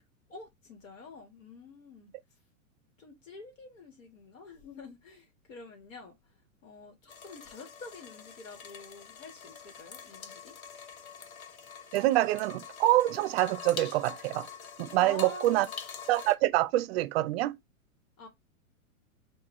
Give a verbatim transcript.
어? 진짜요? 음, 좀 질긴 음식인가? 그러면요, 어, 조금 자극적인 음식이라고 할 수 있을까요? 이 음식이? 내 생각에는 엄청 자극적일 것 같아요. 만약 먹고 아, 나서 배가 아플 수도 있거든요. 아,